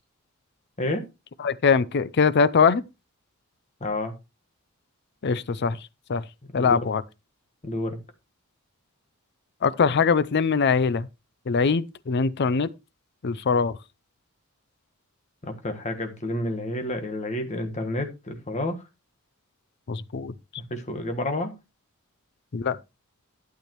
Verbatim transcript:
ايه. كده كام؟ ك- كده تلاتة واحد. اه. قشطة، سهل سهل، العب دورك. وعك. دورك. أكتر حاجة بتلم العيلة: العيد، الإنترنت، الفراغ. اكتر حاجة بتلم العيلة: العيد، الانترنت، الفراغ. مظبوط. مفيش اجابة رابعة؟ لا.